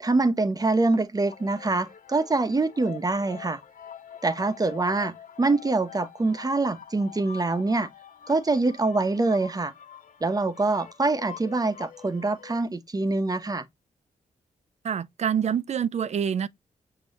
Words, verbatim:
ถ้ามันเป็นแค่เรื่องเล็กๆนะคะก็จะยืดหยุ่นได้ค่ะแต่ถ้าเกิดว่ามันเกี่ยวกับคุณค่าหลักจริงๆแล้วเนี่ยก็จะยึดเอาไว้เลยค่ะแล้วเราก็ค่อยอธิบายกับคนรอบข้างอีกทีนึงอะค่ะค่ะการย้ำเตือนตัวเองนะ